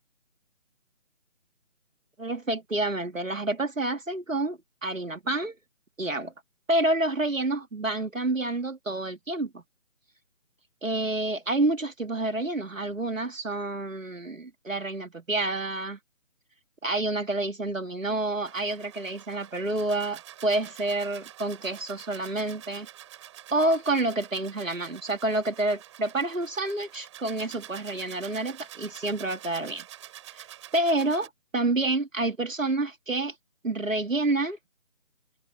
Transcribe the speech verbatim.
Efectivamente, las arepas se hacen con harina, pan y agua, pero los rellenos van cambiando todo el tiempo. Eh, hay muchos tipos de rellenos. Algunas son la reina pepiada, hay una que le dicen dominó, hay otra que le dicen la pelúa, puede ser con queso solamente o con lo que tengas a la mano. O sea, con lo que te prepares un sándwich, con eso puedes rellenar una arepa y siempre va a quedar bien. Pero también hay personas que rellenan